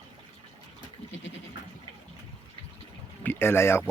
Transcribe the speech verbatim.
Bir el ayak